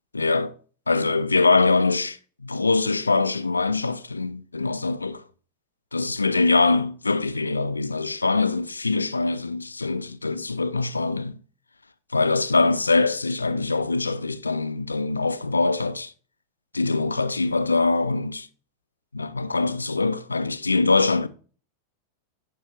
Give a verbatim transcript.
Ja, also wir waren ja auch eine sch- große spanische Gemeinschaft in, in Osnabrück. Das ist mit den Jahren wirklich weniger gewesen. Also Spanier sind, viele Spanier sind, sind dann zurück nach Spanien, weil das Land selbst sich eigentlich auch wirtschaftlich dann, dann aufgebaut hat. Die Demokratie war da und ja, man konnte zurück. Eigentlich die in Deutschland